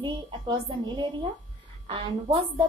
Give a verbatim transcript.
across the nail area, and was the